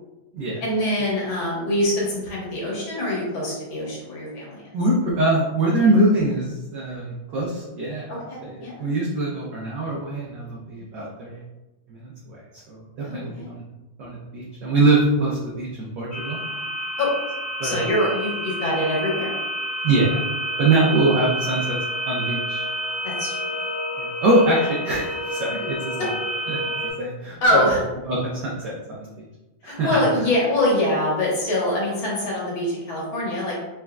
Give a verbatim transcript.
Yeah. And then, um, will you spend some time at the ocean, or are you close to the ocean where your family is? We're pr uh, where they're moving is, um, close. Yeah, I would Okay, say yeah. we used to live over an hour away, and now they'll be about thirty minutes away, so definitely Oh, we'll be yeah. going going to the beach, and we live close to the beach in Portugal. Oh, so So you're you you've got it everywhere. yeah, but now we'll have sunsets on the beach. That's true. Yeah. Oh, actually, sorry, it's the same. It's the same. Both Oh, we both have sunsets on the beach. well, yeah well, yeah, but still, I mean, sunset on the beach in California, like